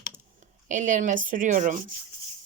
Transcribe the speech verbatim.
Ellerime sürüyorum.